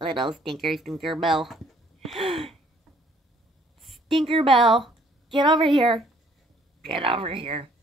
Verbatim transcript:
Little Stinker Stinker Bell. Stinker Bell, get over here. Get over here.